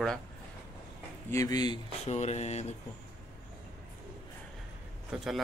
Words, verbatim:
थोड़ा ये भी सो रहे हैं देखो। तो चलो